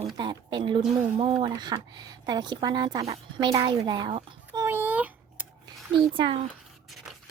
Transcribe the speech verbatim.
แต่เป็นลุ้นมูโม่นะคะแต่ก็คิดว่าน่าจะแบบไม่ได้อยู่แล้วอุ้ยดีจัง